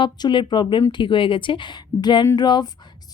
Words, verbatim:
সব চুলের প্রবলেম ঠিক হয়ে গেছে। ড্যান্ড্রফ,